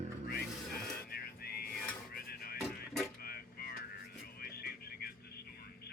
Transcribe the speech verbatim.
Right uh, near the uh, dreaded I ninety-five corridor that always seems to get the storms